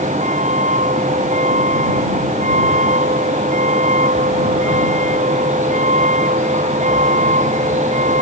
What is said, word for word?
(no speech)